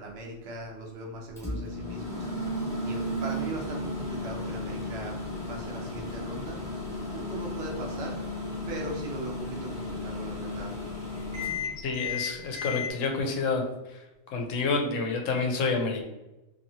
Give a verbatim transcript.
América los veo más seguros de sí mismos. Y para mí va a estar muy complicado que América pase a la siguiente ronda. Todo puede pasar, pero sí lo veo un poquito complicado, la verdad. Sí, es, es correcto, yo coincido contigo, digo, yo también soy americano.